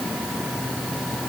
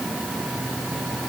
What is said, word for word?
(no speech)